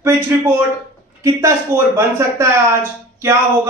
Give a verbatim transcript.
pitch report, कितना score बन सकता है आज, क्या होगा